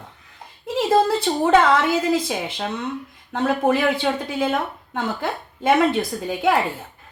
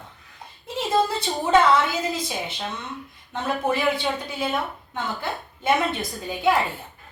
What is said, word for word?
ഇനി ഇതൊന്ന് ചൂടാറിയതിന് ശേഷം നമ്മൾ പുളി ഒഴിച്ചു കൊടുത്തിട്ടില്ലല്ലോ, നമുക്ക് ലെമൺ ജ്യൂസ് ഇതിലേക്ക് ആഡ് ചെയ്യാം.